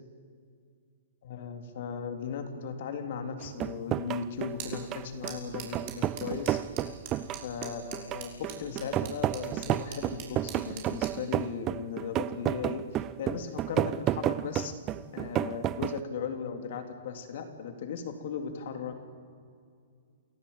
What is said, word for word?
آآ فلإن أنا كنت باتعلّم مع نَفْسي ومن اليوتيوب وكده ما كانش معايا مدرب كويس، ف خُفت ساعتها أسيب حلم البوكس بالنسبة لي من الرياضات اللي هي إيه، يعني بس فكّرت إنك بتحرّك بس آآ جزءك العلوي أو دراعاتك بس، لأ ده أنت جسمك كُلّه بيتحرّك.